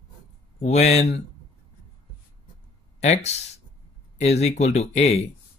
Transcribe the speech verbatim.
when x is equal to a,